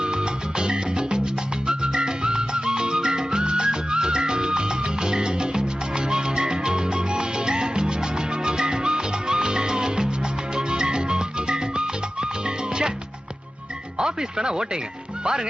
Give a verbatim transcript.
Office தானே ஓட்டைங்க பாருங்க.